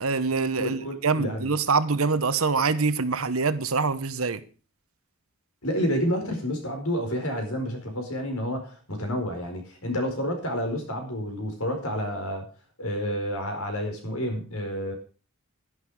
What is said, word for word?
ال- ال- وال- الجامد يعني. لوست عبده جامد اصلا، وعادي في المحليات بصراحه مفيش زيه. لا، اللي بيعجبني اكتر في لوست عبده او في يحيى عزام بشكل خاص يعني ان هو متنوع. يعني انت لو اتفرجت على لوست عبده واتفرجت على آه ع- على اسمه ايه آه